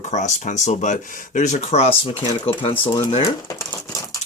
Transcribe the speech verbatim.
cross pencil, but there's a cross mechanical pencil in there.